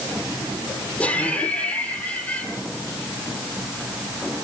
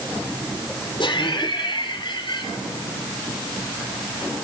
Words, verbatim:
(no speech)